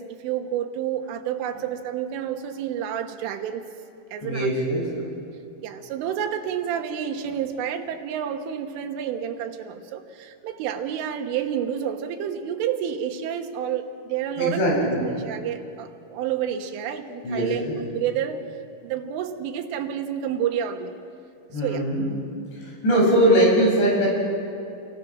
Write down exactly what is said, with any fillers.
If you go to other parts of Islam, you can also see large dragons as an architecture. Yeah, so those are the things are very Asian inspired, but we are also influenced by Indian culture also. But yeah, we are real Hindus also, because you can see Asia is all, there are a lot of temples in Asia, again, uh, all over Asia, right? In Thailand, Cambodia, there, the most biggest temple is in Cambodia only. So yeah. Hmm. No, so like you said that